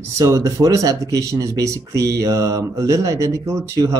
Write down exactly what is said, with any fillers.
So the Photos application is basically um, a little identical to how